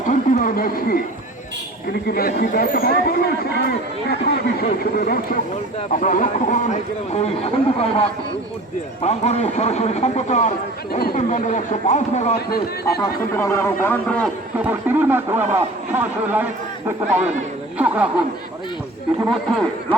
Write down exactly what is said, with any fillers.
শান্তিবার ম্যাচটি তিনি কি ম্যাচটি দায়িত্ব পালন করলেন সেখানে দেখার বিষয় শুধু দর্শক আমরা লক্ষ্য করুন ওই সন্ধ্যকায় মাঠ প্রাঙ্গণে সরাসরি সম্প্রচার এফএম ব্যান্ডের একশো পাঁচ মেগা আছে আপনারা শুনতে পাবেন এবং বরেন্দ্র কেবল টিভির মাধ্যমে আমরা সরাসরি লাইভ দেখতে পাবেন চোখ রাখুন ইতিমধ্যে